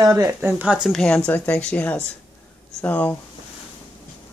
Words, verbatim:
out it and pots and pans, I think she has. So